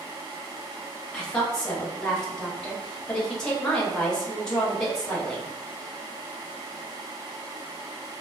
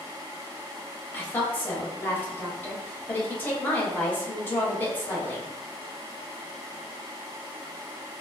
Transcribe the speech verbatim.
I thought so, laughed the doctor, but if you take my advice, you will draw the bit slightly.